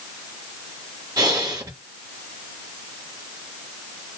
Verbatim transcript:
(no speech)